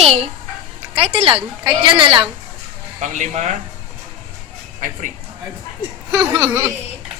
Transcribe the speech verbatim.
Eh, kahit ilan. Kahit dyan na lang. Panglima, I'm free. I'm free.